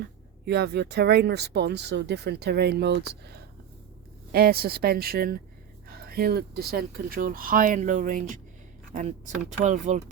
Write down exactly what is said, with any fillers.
you have your terrain response, so different terrain modes, air suspension, hill descent control, high and low range, and some twelve volt